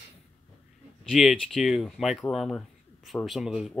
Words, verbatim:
G H Q micro armor for some of the